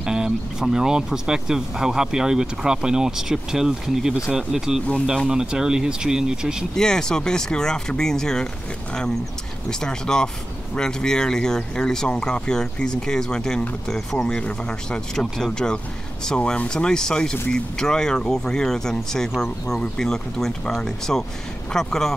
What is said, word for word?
Um, from your own perspective, how happy are you with the crop? I know it's strip-tilled. Can you give us a little rundown on its early history and nutrition? Yeah, so basically we're after beans here. Um, we started off relatively early here, early sown crop here. P's and K's went in with the four metre Vaterstad strip-till okay. drill. So um, it's a nice site to be drier over here than say where, where we've been looking at the winter barley. So crop got off